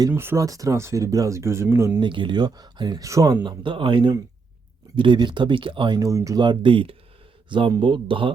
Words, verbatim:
El-Musrati transferi biraz gözümün önüne geliyor. Hani şu anlamda aynı birebir tabii ki aynı oyuncular değil. Zambo daha